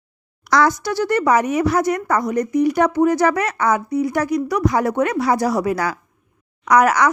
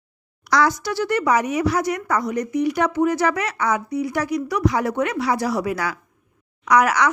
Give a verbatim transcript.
আঁচটা যদি বাড়িয়ে ভাজেন তাহলে তিলটা পুড়ে যাবে আর তিলটা কিন্তু ভালো করে ভাজা হবে না। আর